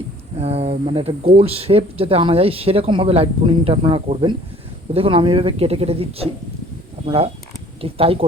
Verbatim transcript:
মানে একটা গোল শেপ যাতে আনা যায় সেরকমভাবে লাইট প্রুনিংটা আপনারা করবেন। তো দেখুন আমি এভাবে কেটে কেটে দিচ্ছি, আপনারা ঠিক তাই